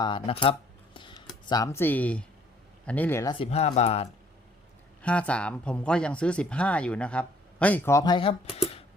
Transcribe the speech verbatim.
บาทนะครับสามสี่อันนี้เหรียญละสิบห้าบาทห้าสามผมก็ยังซื้อสิบห้าอยู่นะครับเฮ้ยขออภัยครับ